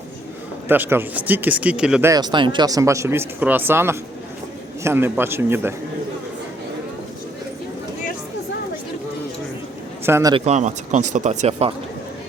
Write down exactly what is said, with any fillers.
Теж кажу, стільки, скільки людей останнім часом бачу в львівських круасанах, я не бачив ніде. Це не реклама, це констатація факту.